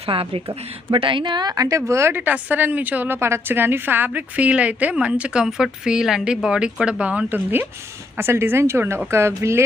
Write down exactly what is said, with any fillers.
Fabric. But అయినా అంటే word tussar అని మీ చెవులో పడచ్చు, కానీ ఫ్యాబ్రిక్ ఫీల్ అయితే మంచి కంఫర్ట్ ఫీల్ అండి. బాడీకి కూడా బాగుంటుంది. అసలు డిజైన్ చూడండి, ఒక విలేజ్